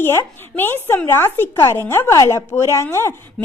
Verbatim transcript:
மேசம் ராசிக்காரங்க வாழ போறாங்க.